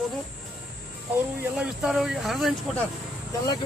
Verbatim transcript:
ಅವರು ಎಲ್ಲ ವಿಸ್ತಾರವಾಗಿ ಹರಿದಂಚ್ಕೊಟ್ಟಾರ ಎಲ್ಲ